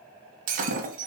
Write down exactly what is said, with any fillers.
(no speech)